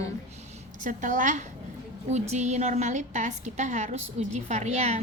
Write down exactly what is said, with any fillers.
Setelah uji normalitas, kita harus uji varian.